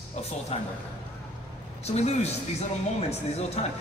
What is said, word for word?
a full-time record. So we lose these little moments and these little times.